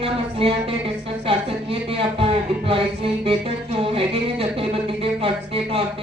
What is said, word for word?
ਮਸਲਿਆਂ ਤੇ ਡਿਸਕਸ ਕਰ ਸਕੀਏ ਤੇ ਆਪਾਂ ਇੰਪਲਾਈਜ਼ ਲਈ ਬਿਹਤਰ ਜੋ ਹੈਗੇ ਨੇ ਜਥੇਬੰਦੀ ਦੇ ਫਰਜ਼ ਦੇ ਤੌਰ ਤੇ